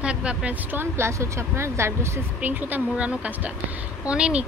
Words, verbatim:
থাকবে আপনার stone plus হচ্ছে আপনার জারদোসি স্প্রিং সুতা মোড়ানো কাজটা অনেক